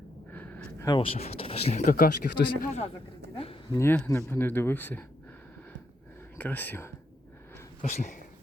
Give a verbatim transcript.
Хороше фото, пошли. Какашки хтось. Глаза закриті, так? Ні, не, не дивився. Красиво. Пошли.